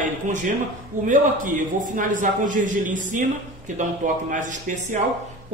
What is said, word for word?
ele com gema. O meu aqui, eu vou finalizar com gergelim em cima, que dá um toque mais especial.